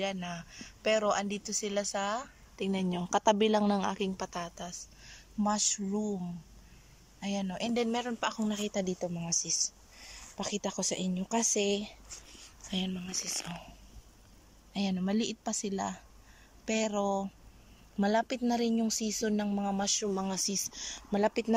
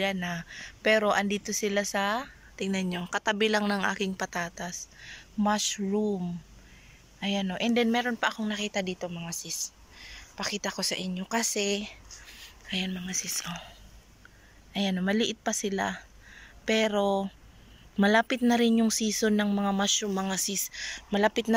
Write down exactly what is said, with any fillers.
Yan na. Pero andito sila sa, tingnan nyo, katabi lang ng aking patatas. Mushroom. Ayan o. And then meron pa akong nakita dito mga sis. Pakita ko sa inyo kasi, ayan mga sis o. Ayan o, maliit pa sila. Pero, malapit na rin yung season ng mga mushroom mga sis. Malapit na